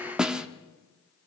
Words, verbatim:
(no speech)